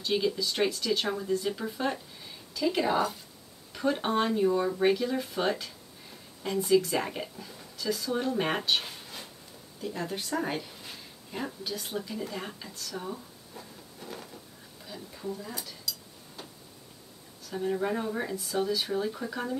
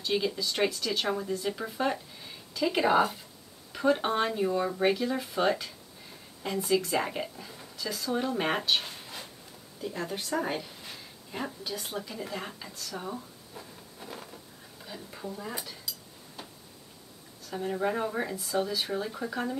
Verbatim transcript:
After you get the straight stitch on with the zipper foot, take it off, put on your regular foot, and zigzag it, just so it'll match the other side. Yep, just looking at that, and so, go ahead and pull that. So I'm going to run over and sew this really quick on the